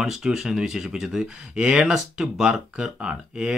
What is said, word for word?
Constitution എന്ന് വിശേഷിപ്പിച്ചത് Ernest Barker ആണ്.